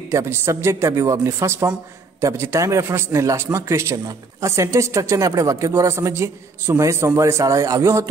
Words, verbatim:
त्यापछि subject त्यापछि वर्बની first form त्यापछि time reference અને લાસ્ટમાં question mark. આ સેન્ટેન્સ સ્ટ્રક્ચરને આપણે વાક્ય દ્વારા સમજીએ। શું મહેશ સોમવારે શાળાએ આવ્યો હતો?